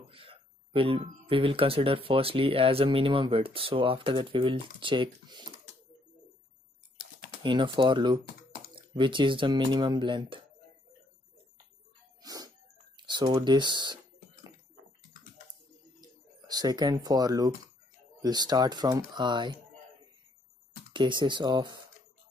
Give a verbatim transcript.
we'll we will consider firstly as a minimum width. So after that we will check in a for loop which is the minimum length. So this second for loop will start from I cases of